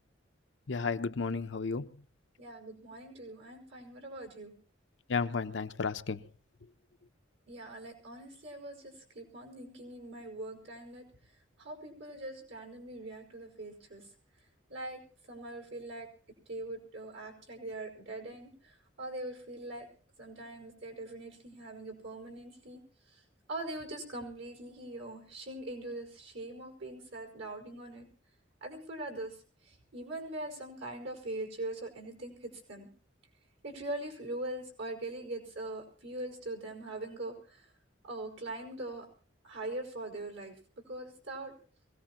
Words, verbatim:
Yeah, hi, good morning. How are you? Yeah, good morning to you. I'm fine. What about you? Yeah, I'm fine. Thanks for asking. Yeah, like honestly, I was just keep on thinking in my work time that how people just randomly react to the failures. Like someone will feel like it- they would uh, act like they are dead end, or they would feel like sometimes they're definitely having a permanently, or they would just completely you know, sink into the shame of being self-doubting on it. I think for others, even where some kind of failures or anything hits them, it really fuels or it really gets uh, fuels to them having a uh, climb the higher for their life because it's that